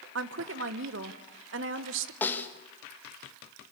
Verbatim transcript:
I'm quick at my needle, and I understand.